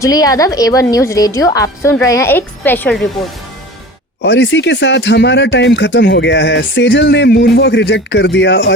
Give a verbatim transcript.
जुली यादव, ए one news radio. आप सुन रहे हैं एक स्पेशल रिपोर्ट। और इसी के साथ हमारा टाइम खत्म हो गया है। सेजल ने मूनवॉक रिजेक्ट कर दिया और